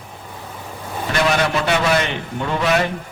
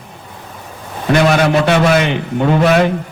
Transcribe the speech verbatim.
અને મારા મોટા ભાઈ મુળુભાઈ